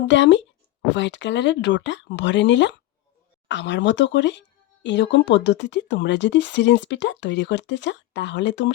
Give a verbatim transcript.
মধ্যে আমি হোয়াইট কালারের ড্রটা ভরে নিলাম। আমার মতো করে এরকম পদ্ধতিতে তোমরা যদি সিরিঞ্জ পিঠা তৈরি করতে চাও তাহলে তোমরা